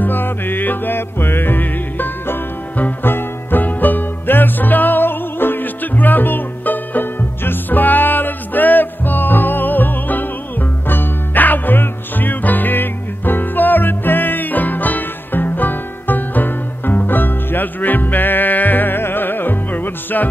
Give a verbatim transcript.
funny that way. Their snow used to grumble, just smile as they fall. Now weren't you king for a day? Just remember when sun